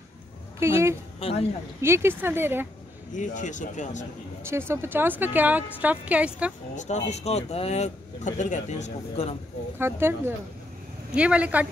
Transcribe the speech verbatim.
कि ये ये किस तरह दे रहा है? ये छः सौ पचास छः सौ पचास का। क्या स्टफ क्या है इसका? स्टफ इसका होता है खद्दर कहते हैं इसको, गरम खद्दर गरम। ये वाले कट